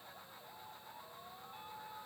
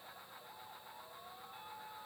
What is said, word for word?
(no speech)